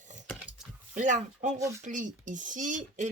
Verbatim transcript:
Là, on replie ici et